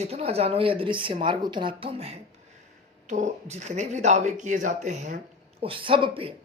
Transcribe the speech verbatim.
जितना जानो यह दृश्य मार्ग उतना कम है। तो जितने भी दावे किए जाते हैं वो सब पे